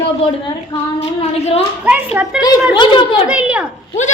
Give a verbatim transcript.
Board வேற காணோம்னு நினைக்கிறோம்.